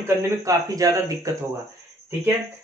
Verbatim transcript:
करने में काफी ज्यादा दिक्कत होगा। ठीक है,